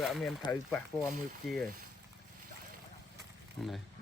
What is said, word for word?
អត់មានត្រូវប៉ះពណ៌មួយជា